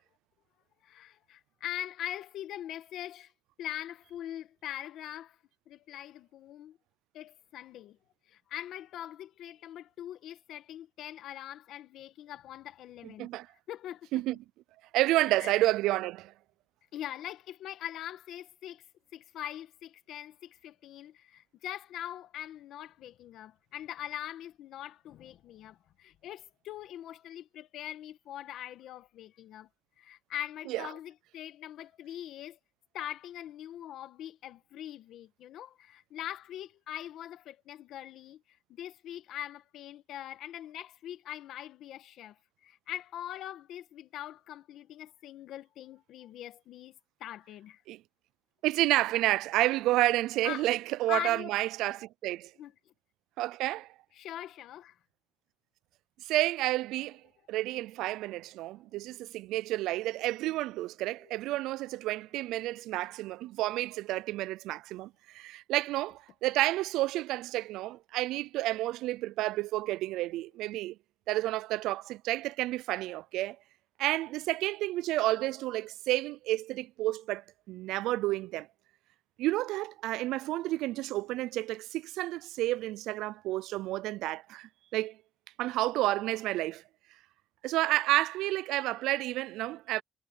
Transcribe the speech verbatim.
And I'll see the message, plan a full paragraph, reply the boom, it's Sunday. And my toxic trait number two is setting ten alarms and waking up on the eleventh. Everyone does. I do agree on it. Yeah, like if my alarm says six, six five, six ten, six fifteen, just now I'm not waking up. And the alarm is not to wake me up. It's to emotionally prepare me for the idea of waking up. And my Yeah. toxic trait number three is starting a new hobby every week. You know, last week I was a fitness girly. This week I am a painter. And the next week I might be a chef. And all of this without completing a single thing previously started. I- It's enough, enough. I will go ahead and say Uh, like what are I, my star six states. Okay. sure, sure. Saying I will be ready in five minutes. No, this is a signature lie that everyone does. Correct? Everyone knows it's a twenty minutes maximum. For me, it's a thirty minutes maximum. Like no, the time is social construct. No, I need to emotionally prepare before getting ready. Maybe that is one of the toxic trait that can be funny. Okay. And the second thing which I always do, like saving aesthetic posts but never doing them. You know that uh, in my phone that you can just open and check like six hundred saved Instagram posts or more than that, like on how to organize my life. So I ask me like I've applied even now.